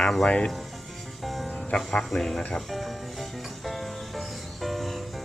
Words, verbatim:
น้ำไว้สักพักหนึ่งนะครับ